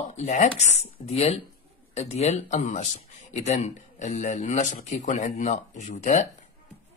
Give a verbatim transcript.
العكس ديال ديال النشر. اذا النشر كيكون عندنا جداء